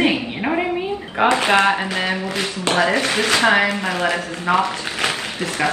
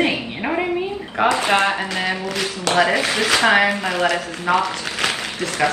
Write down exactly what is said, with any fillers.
thing, you know what I mean? Got that, and then we'll do some lettuce. This time my lettuce is not disgusting.